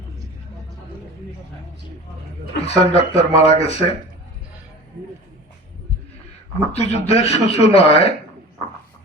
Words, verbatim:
Hasan doctor মারা গেছে। মুক্তিযুদ্ধের সূচনায়